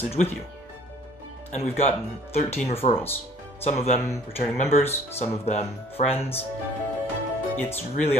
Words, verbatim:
with you. And we've gotten thirteen referrals. Some of them returning members, some of them friends. It's really